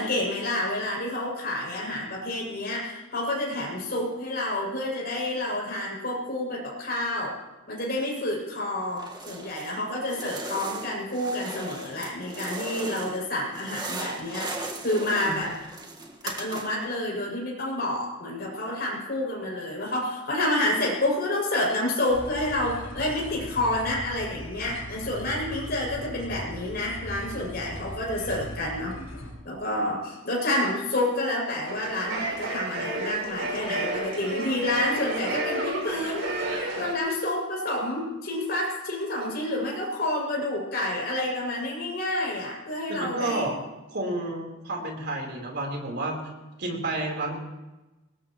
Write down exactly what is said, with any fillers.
สังเกตไหมล่ะเวลาที่เขาขายอาหารประเภทนี้เขาก็จะแถมซุปให้เราเพื่อจะได้เราทานควบคู่ไปกับข้าวมันจะได้ไม่ฝืดคอส่วนใหญ่แล้วเขาก็จะเสิร์ฟพร้อมกันคู่กันเสมอแหละในการที่เราจะสั่งอาหารแบบนี้คือมาแบบอัตโนมัติเลยโดยที่ไม่ต้องบอกเหมือนกับเขาทำคู่กันมาเลยว่าเขาเขาทำอาหารเสร็จปุ๊บก็ต้องเสิร์ฟน้ำซุปเพื่อให้เราเอ้ยไม่ติดคอนะอะไรอย่างเงี้ยในส่วนมากที่พี่เจอก็จะเป็นแบบนี้นะร้านส่วนใหญ่เขาก็จะเสิร์ฟกันเนาะแล้วก็รสชาติของซุปก็แล้วแต่ว่าร้านจะทำอะไรมากมายแค่ไหนปกติที่ร้านส่วนใหญ่ก็เป็นพื้นๆน้ำซุปผสมชิ้นฟักชิ้นสองชิ้นหรือไม่ก็โครงกระดูกไก่อะไรประมาณนี้ง่ายๆอ่ะเพื่อให้เราได้คงความเป็นไทยดีนะบางทีผมว่ากินไปร้าน